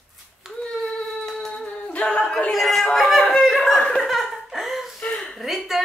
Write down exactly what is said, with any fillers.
Mm, yo la colina. Ritter.